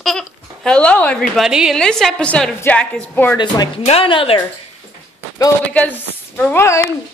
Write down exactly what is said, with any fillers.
Hello everybody, and this episode of Jack is Bored is like none other. Well, because for one,